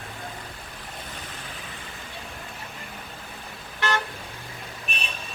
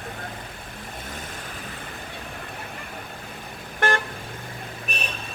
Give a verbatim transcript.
(no speech)